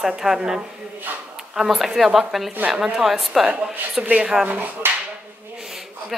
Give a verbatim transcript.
Så att han, han måste aktivera bakbenen lite mer. Men tar jag spö så blir han...